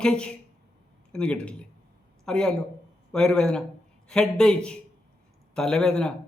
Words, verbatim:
Cake എന്ന് കേട്ടിട്ടില്ലേ? അറിയാമല്ലോ. വയറുവേദന. ഹെഡ് ഏക്ക്, തലവേദന.